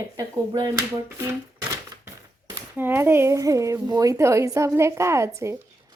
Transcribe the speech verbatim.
একটা cobra MD fourteen. হ্যাঁ রে, বইতে ওই সব লেখা আছে।